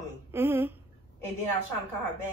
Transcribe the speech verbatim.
Mm-hmm. And then I was trying to call her back.